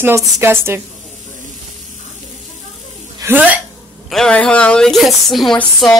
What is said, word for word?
Smells disgusting. Alright, hold on, let me get some more salt.